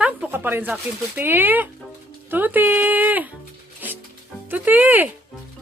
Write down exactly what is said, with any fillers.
Tampo ka pa rin sa akin, Tuti. Tuti! Tuti!